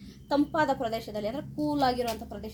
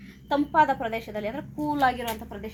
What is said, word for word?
ತಂಪಾದ ಪ್ರದೇಶದಲ್ಲಿ ಅಂದರೆ ಕೂಲ್ ಆಗಿರುವಂಥ ಪ್ರದೇಶ